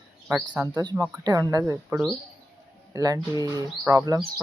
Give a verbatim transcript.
But సంతోషం ఒక్కటే ఉండదు ఎప్పుడు. ఇలాంటి ప్రాబ్లమ్స్